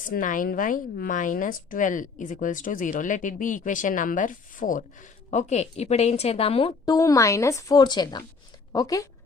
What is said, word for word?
nine y minus twelve is equals to zero. Let it be equation number four. Okay, ఇప్పుడు ఏం చేద్దాము, two minus four చేద్దాం. Okay,